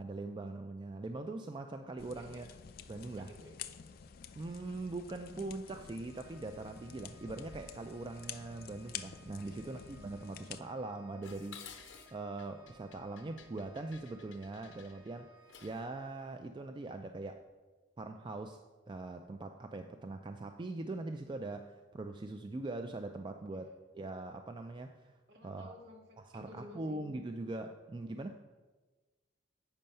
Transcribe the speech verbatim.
Ada Lembang namanya. Lembang tuh semacam kali orangnya Bandung lah. Hmm, bukan puncak sih, tapi dataran tinggi lah. Ibaratnya kayak kali orangnya Bandung lah. Nah di situ nanti banyak tempat wisata alam. Ada dari uh, wisata alamnya buatan sih sebetulnya. Dalam artian ya itu nanti ada kayak farmhouse. Uh, tempat apa ya peternakan sapi gitu, nanti di situ ada produksi susu juga, terus ada tempat buat ya apa namanya uh, pasar apung gitu juga. Hmm, gimana?